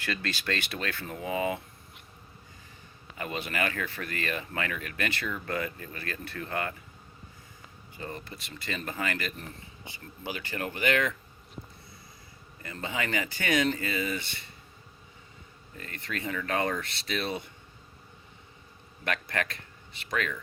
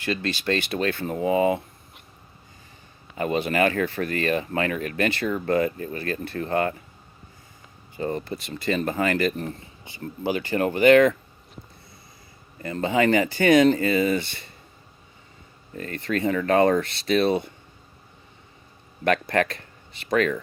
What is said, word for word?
should be spaced away from the wall. I wasn't out here for the uh, minor adventure, but it was getting too hot. So put some tin behind it and some other tin over there. And behind that tin is a three hundred dollar Stihl backpack sprayer.